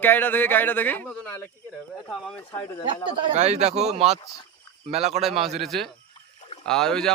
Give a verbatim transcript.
গাইডা দেখে গাইডা দেখে গাইস দেখো মাছ মেলা কটায় মাছ ধরেছে আর ওই যে